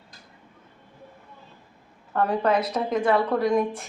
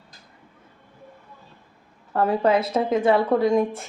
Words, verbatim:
আমি পায়েসটাকে জাল করে নিচ্ছি।